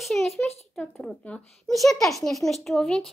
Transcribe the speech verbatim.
się nie zmieści, to trudno. Mi się też nie zmieściło, więc